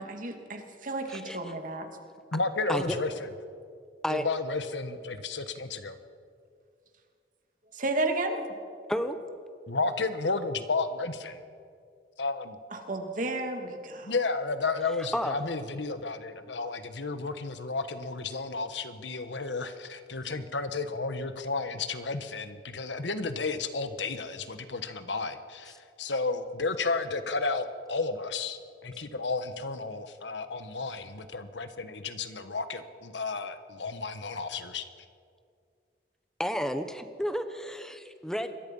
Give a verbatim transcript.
you I feel like you told me that. Mark it I, over Redfin. I bought Redfin like six months ago. Say that again? Who? Rocket Mortgage bought Redfin. Um, oh, well, there we go. Yeah, that, that was, oh. I made a video about it, about like if you're working with a Rocket Mortgage loan officer, be aware they're take, trying to take all your clients to Redfin, because at the end of the day, it's all data is what people are trying to buy. So they're trying to cut out all of us and keep it all internal uh, online with our Redfin agents and the Rocket uh, online loan officers. And Red